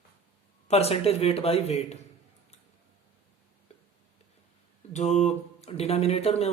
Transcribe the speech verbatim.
percentage weight by wait, जो denominator में